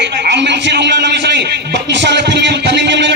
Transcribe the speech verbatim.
ang mensirongan namin sa bangsa na tinigim tanim yung